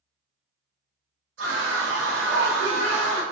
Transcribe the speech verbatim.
(no speech)